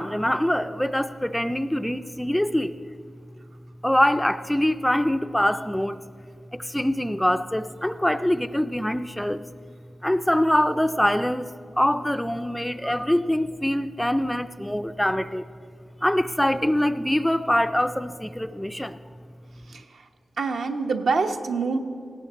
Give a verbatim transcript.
Remember, with us pretending to read seriously while actually trying to pass notes, exchanging gossips, and quietly giggle behind shelves. And somehow the silence of the room made everything feel ten minutes more dramatic and exciting, like we were part of some secret mission. And the best move